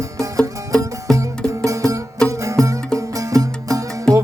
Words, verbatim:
(no speech)